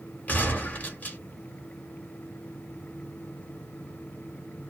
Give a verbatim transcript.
(no speech)